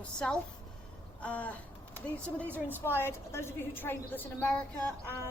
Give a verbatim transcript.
Yourself. Uh, these, some of these are inspired, those of you who trained with us in America